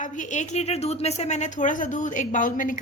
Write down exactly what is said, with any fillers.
अब ये एक लीटर दूध में से मैंने थोड़ा सा दूध एक बाउल में निकाल